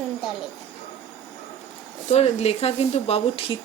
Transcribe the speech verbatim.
সুন্দর লেখা। তোর লেখা কিন্তু বাবু ঠিক